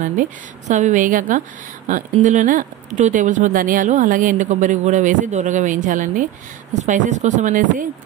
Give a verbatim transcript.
అండి. సో అవి వేగాక ఇందులోనే టూ టేబుల్ స్పూన్ ధనియాలు అలాగే ఎండు కొబ్బరి కూడా వేసి దూరగా వేయించాలండి. స్పైసెస్ కోసం అనేసి